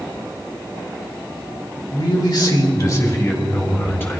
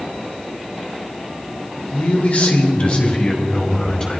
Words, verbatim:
really seemed as if he had no heart.